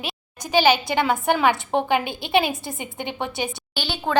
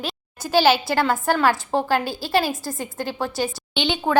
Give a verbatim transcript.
నచ్చితే లైక్ చేయడం అస్సలు మర్చిపోకండి. ఇక నెక్స్ట్ సిక్స్త్ టిప్ వచ్చేసి డైలీ కూడా